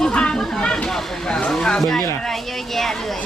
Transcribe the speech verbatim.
เบิ่งนี่ล่ะอะไรเยอะแยะเลย